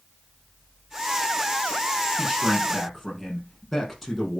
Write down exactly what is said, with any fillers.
She shrank back from him, back to the